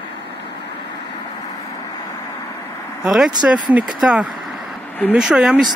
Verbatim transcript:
הרצף נקטע. אם מישהו היה מסתכל